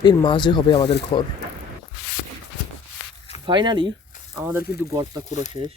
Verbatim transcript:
এর মাঝে হবে আমাদের ঘর। ফাইনালি আমাদের কিন্তু গর্তটা পুরো শেষ।